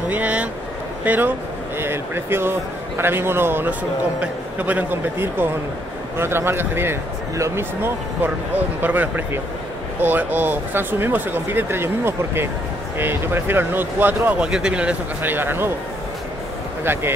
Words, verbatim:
Muy bien, pero eh, el precio ahora mismo no, no, son no pueden competir con, con otras marcas que tienen lo mismo por, por menos precio. O, o Samsung mismo se compite entre ellos mismos porque eh, yo prefiero el Note cuatro a cualquier terminal de esos que ha salido ahora nuevo. O sea que